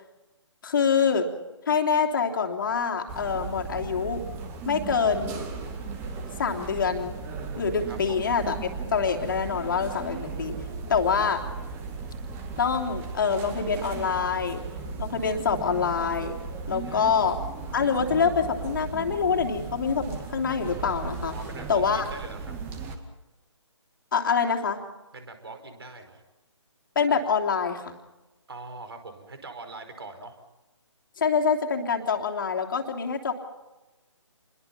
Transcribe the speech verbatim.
คือให้แน่ใจก่อนว่าเอ่อหมดอายุไม่เกินสามเดือนหรือหนึ่งปีเนี่ยจะเป็นตัวเลขไปได้แน่นอนว่าสามเดือนหนึ่งปีแต่ว่าต้องเอ่อลงทะเบียนออนไลน์ลงทะเบียนสอบออนไลน์แล้วก็อ่ะหรือว่าจะเลือกไปสอบข้างหน้าก็ได้ไม่รู้ว่าเดี๋ยวนี้เขามีสอบข้างหน้าอยู่หรือเปล่านะคะแต่ว่าอะอะไรนะคะเป็นแบบ walk in ได้เป็นแบบออนไลน์ค่ะอ๋อครับผมให้จองออนไลน์ไปก่อนเนาะใช่ใช่ใช่จะเป็นการจองออนไลน์แล้วก็จะมีให้จอง